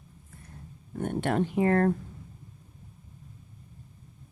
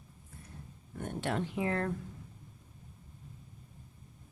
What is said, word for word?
And then down here.